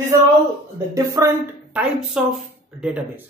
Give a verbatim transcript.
These are all the different types of database.